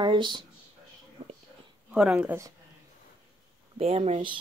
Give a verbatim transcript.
Hold on, guys. Bammers.